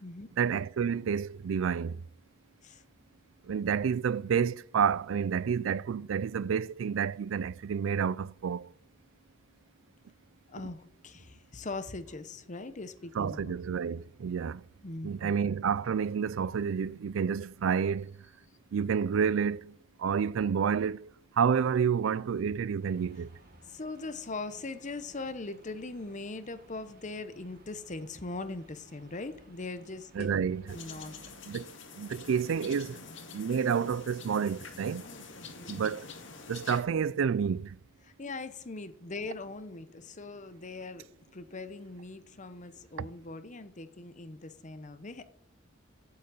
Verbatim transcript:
that actually tastes divine. I mean, that is the best part. I mean, that is that could that is the best thing that you can actually made out of pork. Okay. Sausages, right? You're speaking about. Sausages, right? Yeah. I mean, after making the sausages, you, you can just fry it, you can grill it, or you can boil it. However you want to eat it, you can eat it. So the sausages are literally made up of their intestine, small intestine, right? They're just they Right. not. The, the casing is made out of the small intestine, but the stuffing is their meat. Yeah, it's meat, their own meat. So they are preparing meat from its own body and taking intestine away.